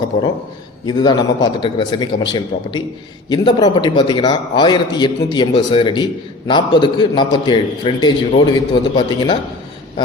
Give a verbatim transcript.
போகிறோம். இதுதான் நம்ம பார்த்துட்டு இருக்கிற செமி கமர்ஷியல் ப்ராப்பர்ட்டி. இந்த ப்ராப்பர்ட்டி பார்த்தீங்கன்னா ஆயிரத்தி எட்நூற்றி எண்பது சதுரடி, நாற்பதுக்கு நாற்பத்தி ஏழு ஃப்ரண்டேஜ் ரோடு வித் வந்து பார்த்தீங்கன்னா